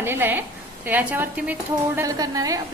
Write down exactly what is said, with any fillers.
झालेलं आहे. तर याच्यावरती मी थोडं करणार आहे.